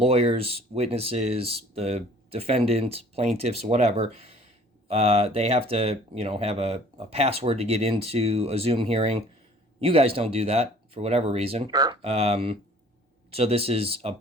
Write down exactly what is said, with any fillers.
lawyers, witnesses, the defendant, plaintiffs, whatever, uh, they have to, you know, have a, a password to get into a Zoom hearing. You guys don't do that for whatever reason. Sure. Um, so this is a